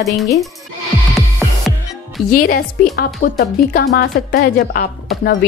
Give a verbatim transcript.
देंगे। ये रेसिपी आपको तब भी काम आ सकता है जब आप अपना